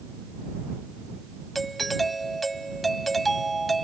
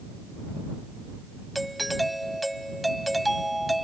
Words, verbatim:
(no speech)